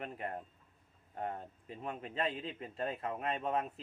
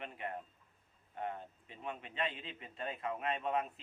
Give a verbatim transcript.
เพิ่นก็อ่าเป็นห่วงเป็นใยอยู่ที่เป็นจะได้เข้าง่ายบ่วาง